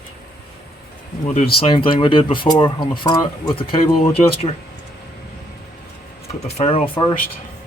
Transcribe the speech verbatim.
We'll do the same thing we did before on the front with the cable adjuster. Put the ferrule first,